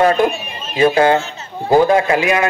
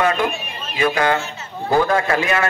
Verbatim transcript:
పాటు ఈ యొక్క గోదా కళ్యాణం